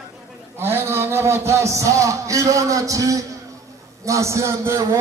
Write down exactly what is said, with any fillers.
Aena anabata sa ironati nasiande